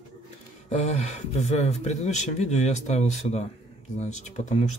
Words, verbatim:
В, в предыдущем видео я ставил сюда, значит, потому что